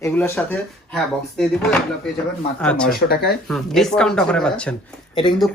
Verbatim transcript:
এগুলোর সাথে হ্যাঁ বক্স দিয়ে দিব, এগুলো পেয়ে যাবেন মাত্র নয়শো টাকায়, ডিসকাউন্ট অফারে পাচ্ছেন। এটা কিন্তু